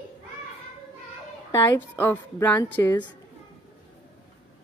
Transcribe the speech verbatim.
Types of branches.